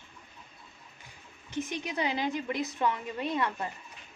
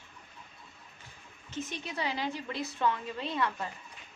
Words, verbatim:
किसी की तो एनर्जी बड़ी स्ट्रांग है भाई यहाँ पर।